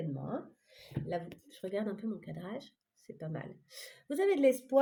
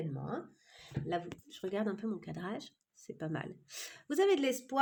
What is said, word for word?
Je regarde un peu mon cadrage, c'est pas mal. Vous avez de l'espoir.